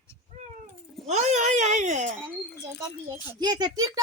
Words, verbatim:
ওই ওই ওই যেটা দিয়ে খাই এটা টিকটক